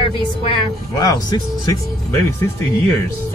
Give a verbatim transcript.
R V Square. Wow, six, six, maybe sixty years.